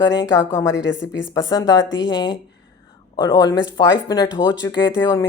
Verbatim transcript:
करें कि आपको हमारी रेसिपीज़ पसंद आती हैं। और ऑलमोस्ट फाइव मिनट हो चुके थे और